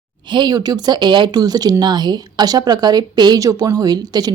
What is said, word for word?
हे यूट्यूबचं ए आय टूलचं चिन्ह आहे. अशा प्रकारे पेज ओपन होईल. त्या